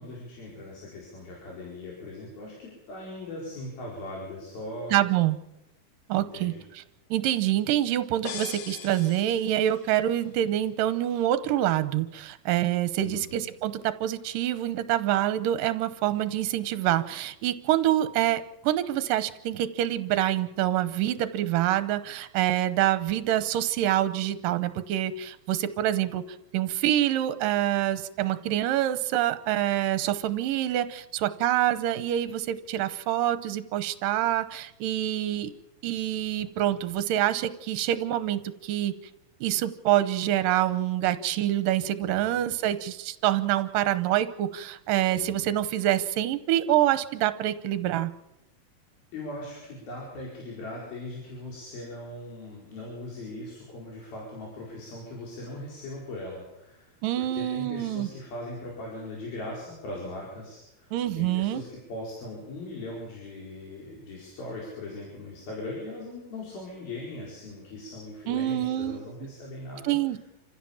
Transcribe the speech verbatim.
Quando a gente entra nessa questão de academia, por exemplo, eu acho que tá ainda assim tá válido, é Tá só bom, ok. é, Entendi, entendi o ponto que você quis trazer, e aí eu quero entender então num outro lado. Eh, você disse que esse ponto está positivo, ainda está válido, é uma forma de incentivar. E quando, eh, quando é que você acha que tem que equilibrar então a vida privada, eh, da vida social digital, né? Porque você, por exemplo, tem um filho, eh, é uma criança, eh, sua família, sua casa, e aí você tirar fotos e postar, e e pronto, você acha que chega um momento que isso pode gerar um gatilho da insegurança e te te tornar um paranoico, eh, se você não fizer sempre, ou acho que dá para equilibrar? eu acho que dá para equilibrar desde que você não não use isso como de fato uma profissão que você não receba por ela. Porque tem pessoas Hum, que fazem propaganda de graça para as marcas, tem pessoas que uhum, postam um milhão de, de stories, por exemplo, no Instagram, e elas não, não são ninguém, assim, que são influencers, elas não hum, recebem nada, sim,